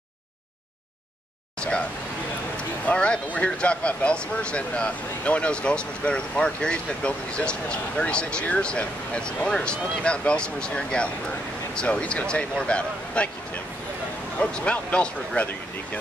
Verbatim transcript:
Scott. All right, but we're here to talk about dulcimers, and uh, no one knows dulcimers better than Mark here. He's been building these instruments for thirty-six years, and as the owner of Smoky Mountain Dulcimers here in Gatlinburg. So he's going to tell you more about it. Thank you, Tim. Folks, Mountain Dulcimer is rather unique.